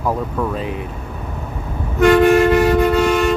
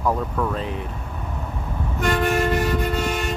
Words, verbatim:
Color Parade.